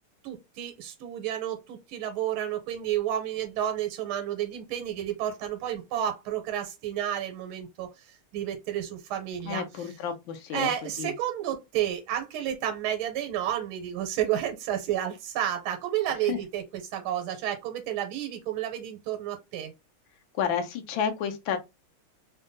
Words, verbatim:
tutti studiano, tutti lavorano, quindi uomini e donne insomma hanno degli impegni che li portano poi un po' a procrastinare il momento di mettere su famiglia. Eh, purtroppo sì, è Eh, così. secondo te anche l'età media dei nonni di conseguenza si è alzata? Come la vedi te questa cosa? Cioè come te la vivi? Come la vedi intorno a te? Guarda, sì, c'è questa